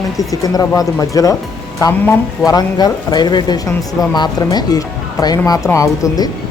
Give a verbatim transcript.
నుంచి సికింద్రాబాద్ మధ్యలో ఖమ్మం వరంగల్ రైల్వే స్టేషన్స్లో మాత్రమే ఈ ట్రైన్ మాత్రం ఆగుతుంది.